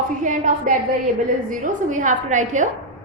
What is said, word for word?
coefficient of that variable is zero, so we have to write here